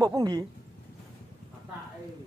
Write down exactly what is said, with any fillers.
Pok punggi?